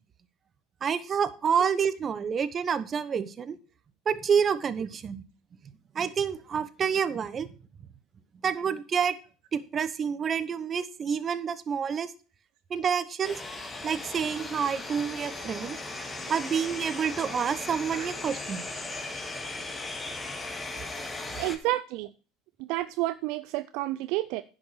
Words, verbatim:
I have all this knowledge and observation, but zero connection. I think after a while that would get depressing. Wouldn't you miss even the smallest interactions, like saying hi to a friend or being able to ask someone a question? Exactly. That's what makes it complicated.